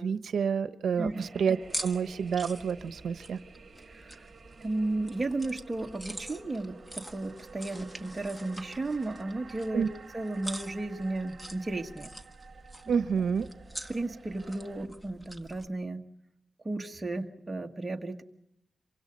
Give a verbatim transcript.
развитие, э, восприятие самой себя вот в этом смысле? М, я думаю, что обучение, вот такое вот постоянно каким-то разным вещам, оно делает в целом мою жизнь интереснее. Мгм. В принципе, люблю, э, там разные курсы, э, приобрет